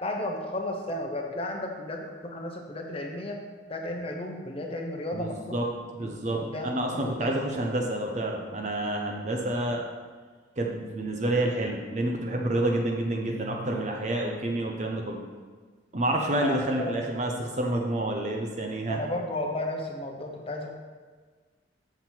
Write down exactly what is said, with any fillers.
بعد ما بتخلص ثانوي بقى بتلاقي عندك كليات مفتوحه مثلا الكليات العلميه بتاعت علم علوم، كليات علم رياضه مفتوحه بالظبط بالظبط، قدام. انا اصلا كنت عايز اخش هندسه لو تعرف. انا هندسه كانت بالنسبه لي هي الحلم، لان كنت بحب الرياضه جدا جدا جدا اكتر من الاحياء والكيمياء والكلام ده كله. وما اعرفش بقى اللي دخلني في الاخر بقى استخسار مجموع ولا ايه، بس يعني انا ها. برضه والله نفس الموضوع كنت عايز